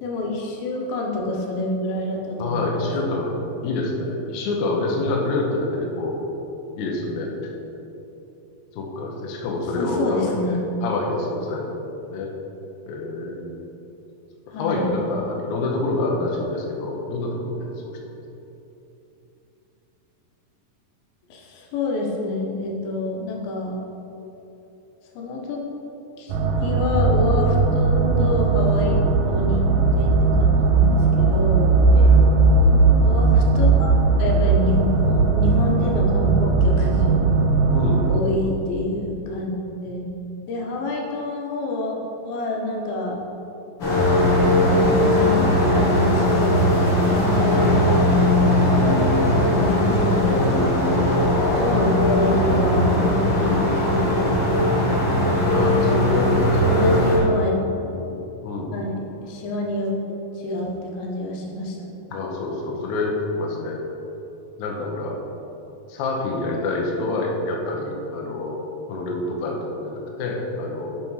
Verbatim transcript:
でもいっしゅうかんとかそれぐらいだと多ああ、一週分、間。いいですね。一週間お休みが取れるってのは結構いいですよね。そっか。で、しかもそれをそうそうハワイで、ですね。ハワイで過ごされたんですね。えー、ハワイってなんはい。かいろんなところがあるらしいんですけど、どんなところで過ごしたんですか？そうですね。えっと、なんか、その時はオアフ島とハワイ島に行ってって感じなんですけど、はい。オアフ島はやっぱり日本、日本人の観光客がうん。多いっていう感じで、で、ハワイ島の方はなんか、あの、カナダからのツアーとかで行ったりとか、あの、主にそれにはああ、そうなんですね。同じよううん。な、はい、島によって違うって感じがしましたね。ああ、そうそう。それはよく聞きますね。なんかほら、サーフィンやりたい人はやっぱり、あの、ホノルルとかのとこじゃなくて、あの、